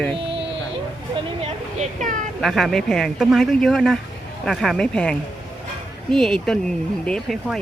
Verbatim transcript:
เลยราคาไม่แพงต้นไม้ก็เยอะนะราคาไม่แพงนี่ไอ้ต้นเดฟห้อย